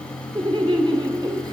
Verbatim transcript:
(no speech)